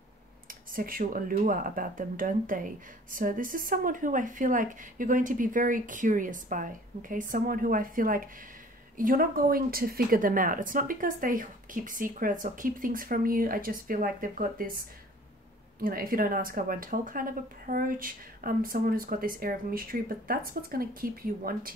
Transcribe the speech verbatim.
sexual allure about them, don't they? So this is someone who I feel like you're going to be very curious by, okay? Someone who I feel like you're not going to figure them out. It's not because they keep secrets or keep things from you. I just feel like they've got this, you know, if you don't ask, I won't tell kind of approach. Um, someone who's got this air of mystery, but that's what's going to keep you wanting